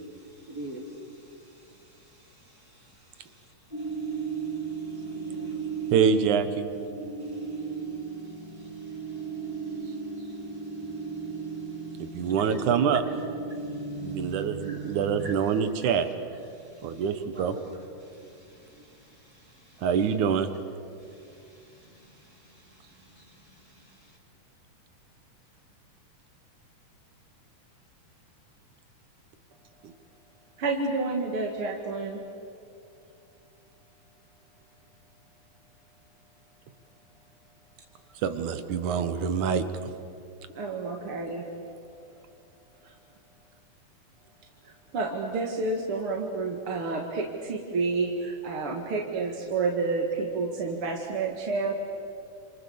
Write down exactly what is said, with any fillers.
diez. Hey, Jackie. If you want to come up, you can let us, let us know in the chat. Oh, there you go. How you doing? How you doing today, Jacqueline? Something must be wrong with your mic. Oh, okay. Well, this is the room for uh, Pick T V. Um, Pick is for the People's Investment Channel.